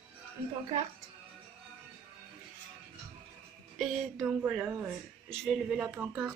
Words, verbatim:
pancarte. Et donc voilà, euh, je vais lever la pancarte